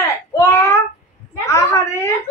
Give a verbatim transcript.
ও আহারে